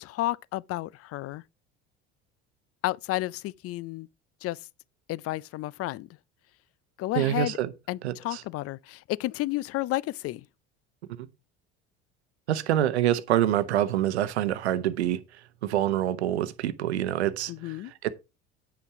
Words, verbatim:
talk about her outside of seeking just advice from a friend. Go Yeah, I guess ahead that and talk that's about her. It continues her legacy. mhm. That's kinda, I guess, part of my problem is I find it hard to be vulnerable with people, you know, it's Mhm. it